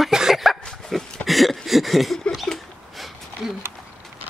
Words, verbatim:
mm.